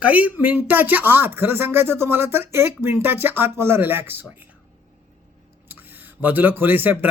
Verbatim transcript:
काही मिनिटाच्या आत, खरं सांगायचं तुम्हाला तर एक मिनिटाच्या आत मला रिलॅक्स वाटलं. बाजूला खोलेसाहेब